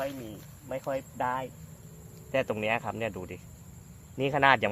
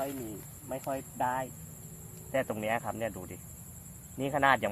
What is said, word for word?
ค่อยมีไม่ค่อยได้แต่ตรงนี้ครับเนี่ยดูดินี่ขนาดยัง